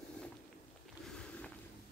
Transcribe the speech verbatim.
(no speech)